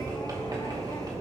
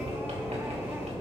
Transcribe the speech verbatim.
(no speech)